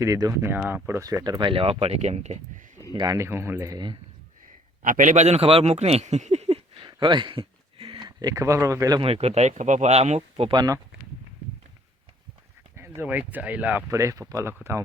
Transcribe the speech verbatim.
દીધું ને આ આપણો સ્વેટર ભાઈ લેવા પડે કેમ કે ગાંડી હું હું લે આ પેલી બાજુને ખબર મૂક નહીં હોય એક ખબર પેલો મૂક્યો હતા એક ખબર આ મૂક પપ્પાનો જો ભાઈ ચાલ્યા આપણે પપ્પા લખો